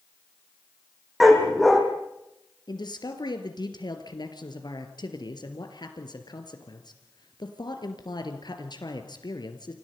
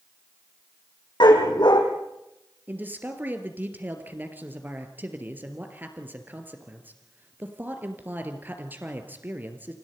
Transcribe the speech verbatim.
In discovery of the detailed connections of our activities and what happens in consequence, the thought implied in cut-and-try experience is